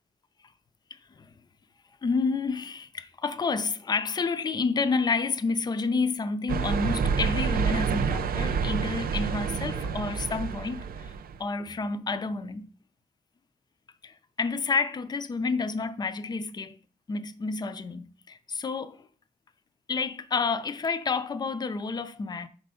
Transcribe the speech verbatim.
Mm, of course, absolutely internalized misogyny is something almost every woman has encountered, either in herself or some point, or from other women. And the sad truth is, women does not magically escape mis- misogyny. So, like, uh, if I talk about the role of man,